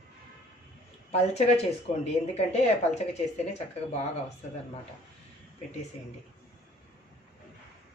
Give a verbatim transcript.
పల్చగా చేసుకోండి, ఎందుకంటే పల్చగా చేస్తేనే చక్కగా బాగా వస్తుంది అన్నమాట. పెట్టేసేయండి.